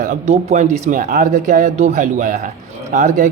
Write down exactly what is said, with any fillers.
अब दो पॉइंट इसमें आर का क्या आया, दो वैल्यू आया है, आर का